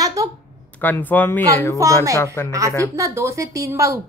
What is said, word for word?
तो कंफर्म ही है वो घर साफ करने के टाइम। आसिफ ना दो से तीन बार